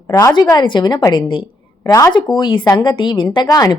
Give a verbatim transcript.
రాజుగారి చెవిన పడింది. రాజుకు ఈ సంగతి వింతగా అనిపించింది.